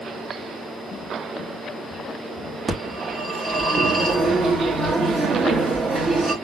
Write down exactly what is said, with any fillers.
(no speech)